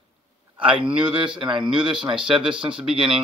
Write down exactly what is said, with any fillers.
I knew this, and I knew this, and I said this since the beginning.